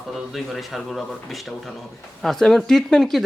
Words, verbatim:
আপাতত দুই ঘরে সারগুলো আবার বিশটা উঠানো হবে। আচ্ছা, এবং ট্রিটমেন্ট কি